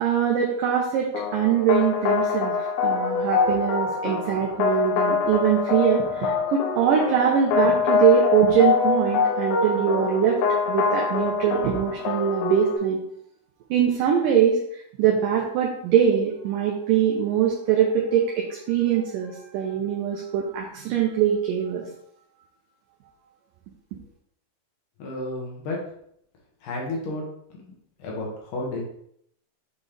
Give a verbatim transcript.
uh, that cause it unwind themselves. Uh, happiness, excitement, and even fear could all travel back to their origin point until you are left with a neutral emotional baseline. In some ways, the backward day might be most therapeutic experiences the universe could accidentally give us. Uh, but have you thought about how death